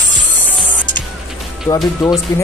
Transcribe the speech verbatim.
तो अभी दो स्पिन